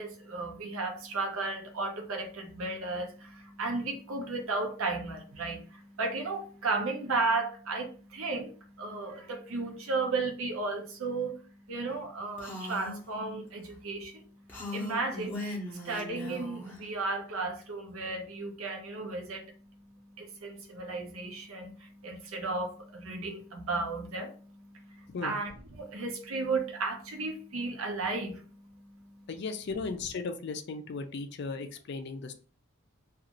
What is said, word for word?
Yes, uh, we have struggled auto-corrected builders and we cooked without timer, right? But you know, coming back, I think uh, the future will be also, you know, uh, Pa, transform education. Pa, Imagine when will I studying know? in V R classroom where you can, you know, visit ancient civilization instead of reading about them, Hmm. and you know, history would actually feel alive. Uh, Yes, you know, instead of listening to a teacher explaining the